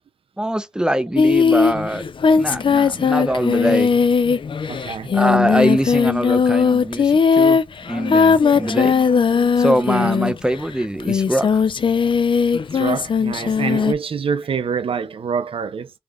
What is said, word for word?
Most likely, Me but when not not skies are not all the day. gray, you'll Uh, I listen never another kind of know, music too dear, in the how in the much day. I So love my my you. favorite is, is Please rock. don't take It's my rock. Nice. And sunshine. which is your favorite like rock artist?